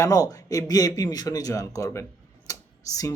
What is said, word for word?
কেন এই ভিআইপি মিশনে জয়েন করবেন?